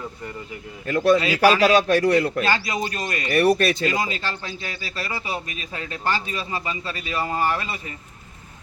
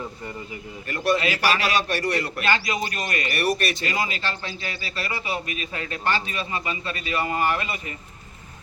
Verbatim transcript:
કર્યો છે કે એ લોકો નિકાલ કરવા કર્યું એ લોકો ત્યાં જવું જોઈએ એવું કહે છે. એનો નિકાલ પંચાયતે કર્યો તો બીજી સાઈડે પાંચ દિવસમાં બંધ કરી દેવામાં આવેલો છે.